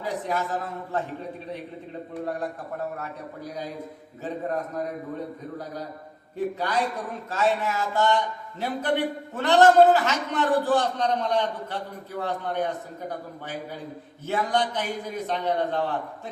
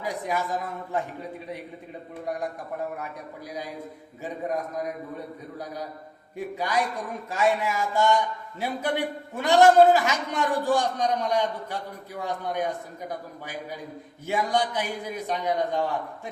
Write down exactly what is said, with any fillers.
सिंहासनावर उठला, इकडे तिकडे इकडे तिकडे पळू लागला, कपाळावर आट्या पडलेल्या आहेत, गरगर असणारे डोळे फिरू लागला की काय करून काय नाही, आता नेमकं मी कुणाला म्हणून हाक मारू जो असणारा मला या दुःखातून किंवा असणाऱ्या या संकटातून बाहेर काढीन. यांना काही जरी सांगायला जावा तर